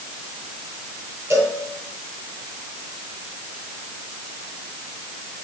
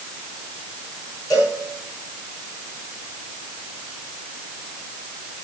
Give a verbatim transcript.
(no speech)